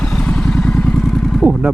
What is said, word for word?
Oh, na